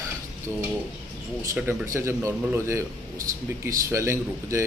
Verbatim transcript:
तो वो उसका टेम्परेचर जब नॉर्मल हो जाए, उसमें की स्वेलिंग रुक जाए